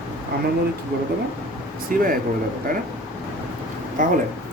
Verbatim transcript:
আমরা মনে কী করে দেবো সি বাই এ করে দেবো, তাই না? তাহলে